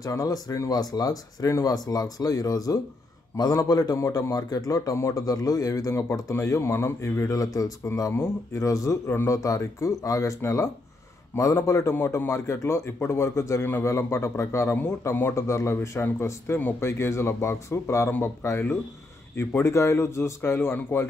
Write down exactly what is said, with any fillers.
Channel Srinivas vlogs Srinivas vlogs లో ఈ రోజు మదనపల్లి టమోటా మార్కెట్ లో టమోటా ధరలు ఏ విధంగా పడుతున్నాయో మనం ఈ వీడియోలో తెలుసుకుందాము। ఈ రోజు రెండవ తారీఖు ఆగస్టు నెల మదనపల్లి టమోటా మార్కెట్ లో ఇప్పటివరకు జరిగిన వేలంపాట ప్రకారము టమోటా ధరల విషయానికి వస్తే ముప్పై కేజీల బాక్స్ ప్రారంభ కాయలు ఈ పొడి కాయలు జ్యూస్ కాయలు అన్ క్వాలిటీ